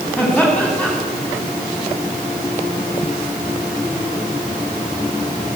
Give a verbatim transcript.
(no speech)